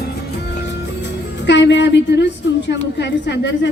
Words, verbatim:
काय वेळा भितरूच तुमच्या मुखार सादर